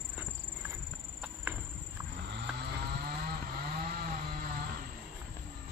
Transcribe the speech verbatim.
(no speech)